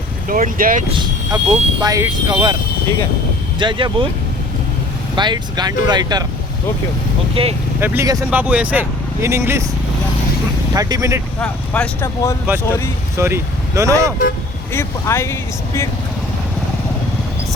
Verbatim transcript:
Don't जज a book by its cover, ठीक है, जज a book by it's गांडू writer. Okay okay. Application बाबू ऐसे in English thirty minute. First of all sorry sorry no know if I speak